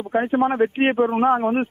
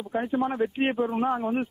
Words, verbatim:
கணிசமான வெற்றியை பெறணும்னா அங்க வந்து